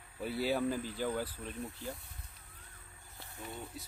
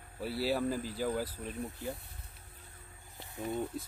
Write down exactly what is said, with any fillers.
और ये हमने बीजा हुआ है सूरजमुखिया। तो इस